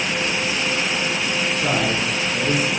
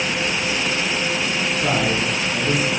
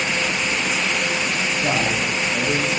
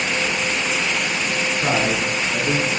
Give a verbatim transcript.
Right.